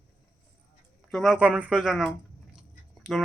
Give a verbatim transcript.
তোমরা কমেন্টস করে জানাও।